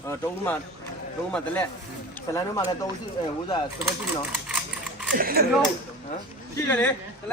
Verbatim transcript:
中午嘛，中午嘛得嘞，本来你嘛来东西，呃，我在什么地方？嗯，几个人？